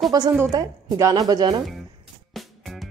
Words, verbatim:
को पसंद होता है गाना बजाना।